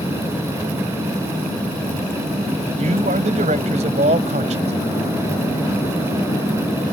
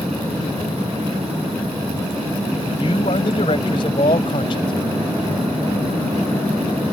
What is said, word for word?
You are the directors of all conscience.